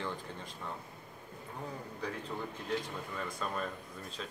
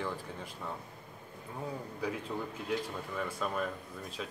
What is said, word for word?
Делать, конечно, ну, дарить улыбки детям — это, наверное, самое замечательное.